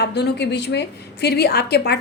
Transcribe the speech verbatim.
आप दोनों के बीच में, फिर भी आपके पार्टनर